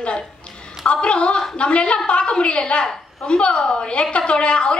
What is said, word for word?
அப்புறம் நம்மளெல்லாம் பார்க்க முடியல, ரொம்ப ஏக்கத்தோட அவர்